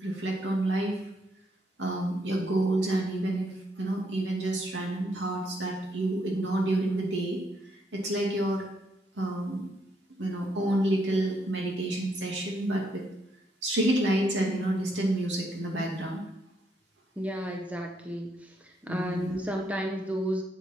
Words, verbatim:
reflect on life, um, your goals, and even if you know, even just random thoughts that you ignore during the day. It's like your um, you know own little meditation session, but with street lights and you know distant music in the background. Yeah, exactly. And sometimes those